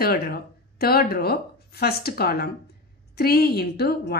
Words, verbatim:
third row. Third row, first column, three into one.